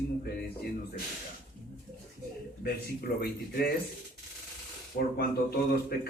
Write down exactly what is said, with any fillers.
mujeres llenos de pecado. Versículo veintitrés. Por cuanto todos pecaron